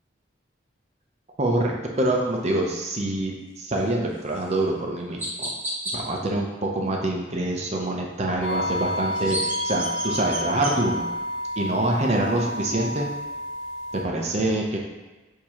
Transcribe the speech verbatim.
Correcto, pero como te digo, si sabiendo que trabajando duro por mí mismo, vamos a tener un poco más de ingreso monetario, va a ser bastante, o sea, tú sabes, trabajar duro y no va a generar lo suficiente, ¿te parece que